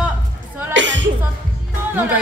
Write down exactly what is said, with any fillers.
Solo analizo todo. Nunca